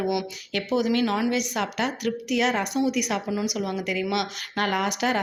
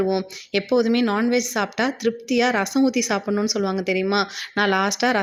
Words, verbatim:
எப்போதுமே நான்வெஜ் சாப்பிட்டா திருப்தியாக ரசம் ஊற்றி சாப்பிட்ணுன்னு சொல்லுவாங்க தெரியுமா? நான் லாஸ்ட்டாக